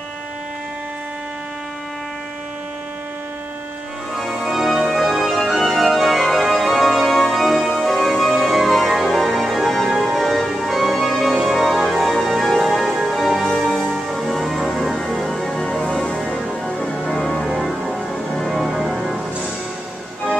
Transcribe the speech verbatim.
(no speech)